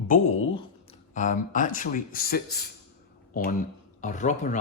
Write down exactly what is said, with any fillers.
bowl um, actually sits on a rubber